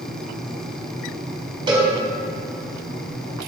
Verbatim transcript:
(no speech)